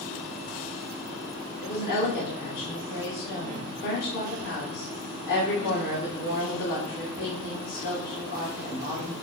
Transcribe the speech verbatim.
It was an elegant mansion of grey stone, furnished like a palace, every corner of it adorned with the luxury of painting, sculpture, art, and modern